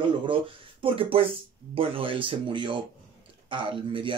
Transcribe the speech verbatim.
lo logró porque, pues, bueno, él se murió al mediados